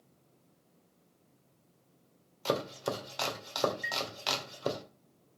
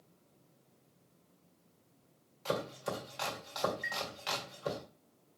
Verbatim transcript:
(no speech)